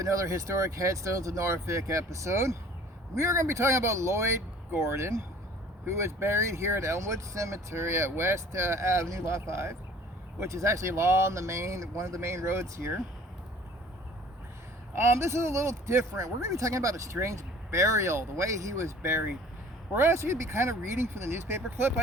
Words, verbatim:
Another historic Headstones of Norfolk episode. We are going to be talking about Lloyd Gordon, who was buried here at Elmwood Cemetery at West uh, Avenue, Lot five, which is actually along the main, one of the main roads here. Um, this is a little different. We're going to be talking about a strange burial, the way he was buried. We're actually going to be kind of reading from the newspaper clip.